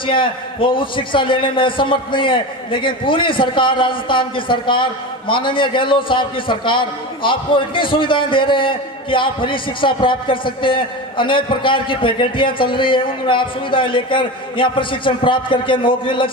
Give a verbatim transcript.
वो उच्च शिक्षा लेने में असमर्थ नहीं है, लेकिन पूरी सरकार, राजस्थान की सरकार, माननीय गहलोत साहब की सरकार आपको इतनी सुविधाएं दे रहे हैं कि आप फ्री शिक्षा प्राप्त कर सकते हैं। अनेक प्रकार की फैकल्टियां चल रही है, उनमें आप सुविधाएं लेकर यहाँ प्रशिक्षण प्राप्त करके नौकरी लग